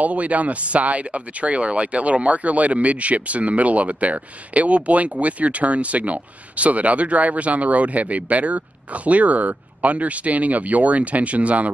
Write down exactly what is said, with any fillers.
all the way down the side of the trailer, like that little marker light amidships in the middle of it there. It will blink with your turn signal so that other drivers on the road have a better, clearer understanding of your intentions on the road.